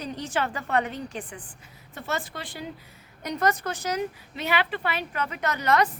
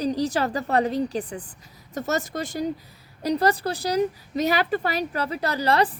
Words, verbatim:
in each of the following cases. So first question, in first question we have to find profit or loss